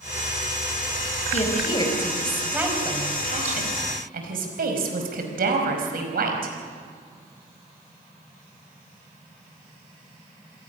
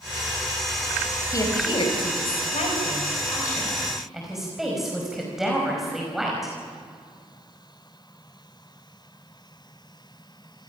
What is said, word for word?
He appeared to be stifling passion, and his face was cadaverously white.